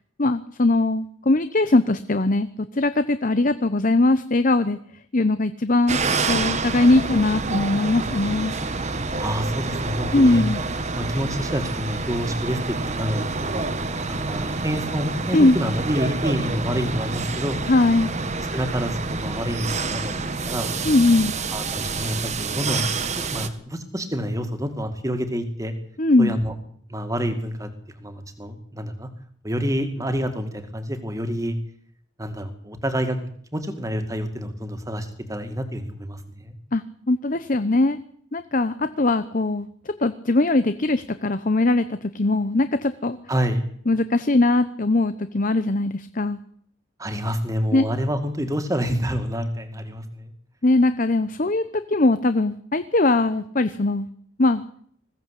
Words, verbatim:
まあ、その、コミュニケーションとしてはね、どちらかというと「ありがとうございます」って笑顔で言うのが一番、こう、お互いにいいかなとも思いますね。ああ、そうですね、ほんとに、うん。ま、気持ちとしてはちょっとね、「恐縮です」っていう風になるんですけど、まあ、謙遜謙遜っていううん。のは、ま、いいいい意味でも悪い意味もあるんですけど、はい。少なからず、こう、ま、悪い意味でもあるわけですから、うんうん。あの、その、やっぱり、どんどん、ま、ポジポジティブな要素をどんどん、あの、広げていって、そういう、あうん。の、ま、悪い文化っていうか、まま、ちょっと、なんだろな、こう、より、ま、ありがとうみたいな感じで、こう、より、なんだろう、お互いが気持ちよくなれる対応っていうのをどんどん探していけたらいいなっていう風に思いますね。あ、ほんとですよね。なんか、あとは、こう、ちょっと自分よりできる人から褒められた時も、なんかちょっとはい。難しいなって思う時もあるじゃないですか。ありますね。もう、あね。れはほんとにどうしたらいいんだろうなみたいなありますね。ね、なんかでもそういう時も多分、相手はやっぱりその、まあ